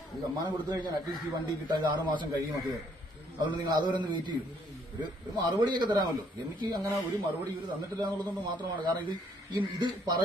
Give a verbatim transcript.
ഈ സമ്മാനം കൊടുത്തു കഴിഞ്ഞാൽ അറ്റ്ലീസ്റ്റ് ഈ വണ്ടി കിട്ടാൻ ആറ് മാസം കഴിയുമൊക്കെ. അതുകൊണ്ട് നിങ്ങൾ അതുവരെ ഒന്ന് വെയിറ്റ് ചെയ്യും. ഒരു ഒരു മറുപടിയൊക്കെ തരാമല്ലോ. എനിക്ക് അങ്ങനെ ഒരു മറുപടി ഇവർ തന്നിട്ടില്ല എന്നുള്ളതുകൊണ്ട് മാത്രമാണ്. കാരണം ഇത് ഇത്